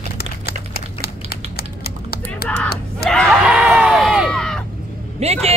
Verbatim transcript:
Mickey!